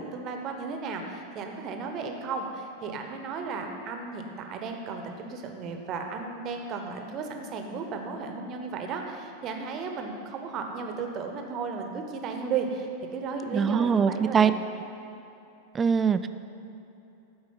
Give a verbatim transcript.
tương lai của anh như thế nào, thì anh có thể nói với em không? Thì anh mới nói là anh hiện tại đang cần tập trung cho sự nghiệp và anh đang cần là Chúa sẵn sàng bước vào mối hệ hôn nhân như vậy đó. Thì anh thấy mình không có hợp nhau về tư tưởng nên thôi là mình cứ chia tay nhau đi. Thì cái đó lý do như Ồ, vậy chia đó tay. em. Ừm.